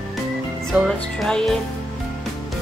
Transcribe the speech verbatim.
So let's try it.